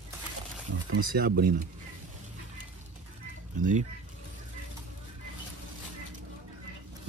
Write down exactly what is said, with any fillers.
Estão se abrindo. Vendo aí?